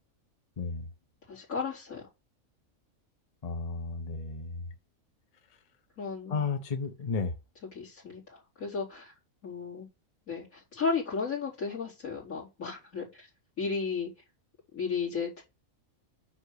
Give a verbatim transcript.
네. 다시 깔았어요. 아 네. 그런 아 지금 네. 적이 있습니다. 그래서 어 네 차라리 그런 생각도 해 봤어요. 막 말을 미리 미리 이제